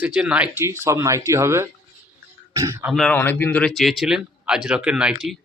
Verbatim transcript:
যে নাইটি, সব নাইটি হবে। আপনারা অনেক দিন ধরে চেয়েছিলেন আজরকের নাইটি।